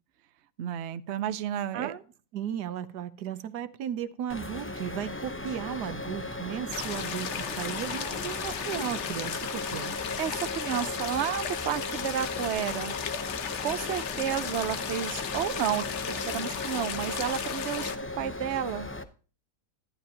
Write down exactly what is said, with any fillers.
Né, então imagina, Ah, eh sim, ela a criança vai aprender com o adulto e vai copiar o adulto, né, se o adulto sair, eles também vão copiar, a criança copia. essa criança lá do Parque Ibirapuera, com certeza ela fez ou não, esperamos que não, mas ela aprendeu isso com o pai dela.